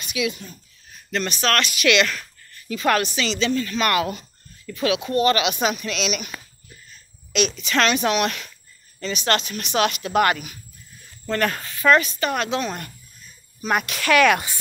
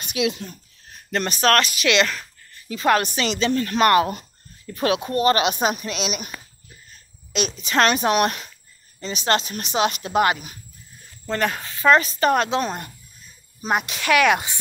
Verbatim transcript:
excuse me, the massage chair. You probably seen them in the mall. You put a quarter or something in it. It turns on and it starts to massage the body. When I first started going, my calves